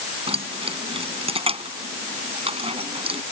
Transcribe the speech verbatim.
(no speech)